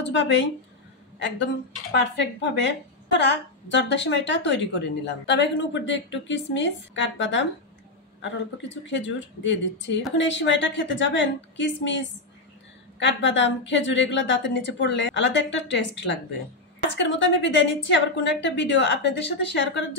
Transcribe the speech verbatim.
সহজভাবেই একদম পারফেক্ট ভাবে তোরা জর্দা সেমাইটা তৈরি করে নিলাম। তবে এখন উপর দিয়ে একটু কিশমিশ, কাঠবাদাম আর অল্প কিছু খেজুর দিয়ে দিচ্ছি। এখন এই সেমাইটা খেতে যাবেন, কিশমিশ, কাঠবাদাম, খেজুর এগুলো দাঁতের নিচে পড়লে আলাদা একটা টেস্ট লাগবে। আজকের মতো আমি বিদায় নিচ্ছি, আবার কোনো একটা ভিডিও আপনাদের সাথে শেয়ার করার